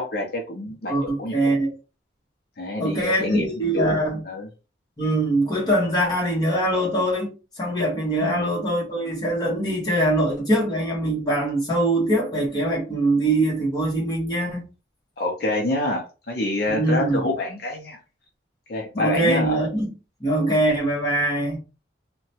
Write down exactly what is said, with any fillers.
ra chắc cũng vài chục cũng được. OK. Đấy, OK, đi trải thì nghiệm thì, ờ, ừ. ừm, cuối tuần ra thì nhớ alo tôi, xong việc thì nhớ alo tôi, tôi sẽ dẫn đi chơi Hà Nội trước rồi anh em mình bàn sâu tiếp về kế hoạch, ừm, đi Thành phố Hồ Chí Minh nhá. OK nhá, có gì, ờ, tới đó tôi Ừm. hú bạn cái nha. OK, bye OK, bạn nhá. nhớ. OK, bye bye.